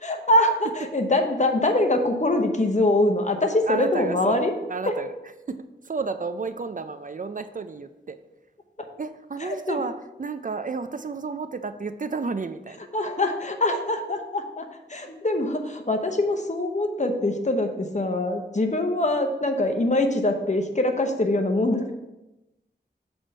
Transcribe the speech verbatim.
え、だだ誰が心に傷を負うの？私、そあれとなたがも周り？そう、あなたがそうだと思い込んだままいろんな人に言って、え、あの人はなんか、え、私もそう思ってたって言ってたのにみたいな。でも、私もそう思ったって人だってさ、自分はなんかいまいちだってひけらかしてるようなもんだ